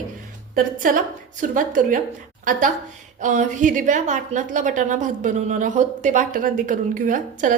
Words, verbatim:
तर चला सुरुवात करूया. आता हिरव्या वाटणातला वाटाणा भात बनवणार आहोत, ते वाटण आधी करून घेऊया. चला